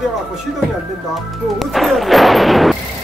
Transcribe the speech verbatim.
갖고 시동이 안 된다. 그럼 어떻게 해야 돼?